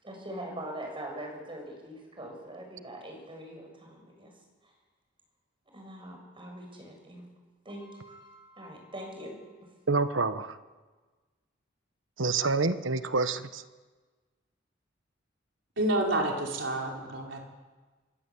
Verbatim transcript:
I should have all that by eleven thirty East Coast, so that'd be about eight thirty your time, I guess. And I'll, I'll recheck you. Thank you. All right, thank you. No problem. Miz Honey, any questions? No, not at this time. No.